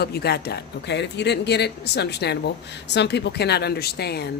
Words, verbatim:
Hope you got that, okay? If you didn't get it, it's understandable. Some people cannot understand